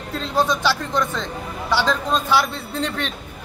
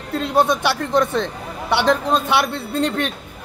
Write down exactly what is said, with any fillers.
তিরিশ বছর চাকরি করেছে, তাদের কোনো সার্ভিস বেনিফিট